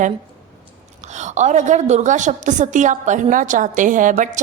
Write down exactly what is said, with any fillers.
और अगर दुर्गा सप्तशती आप पढ़ना चाहते हैं बट